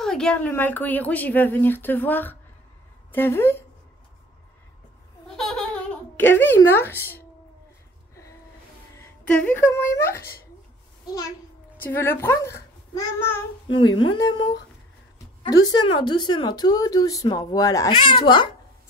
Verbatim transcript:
Regarde, le malcoï rouge, il va venir te voir. T'as vu? T'as vu, il marche? T'as vu comment il marche? Là. Tu veux le prendre? Maman. Oui, mon amour. Doucement, doucement, tout doucement. Voilà, assis-toi.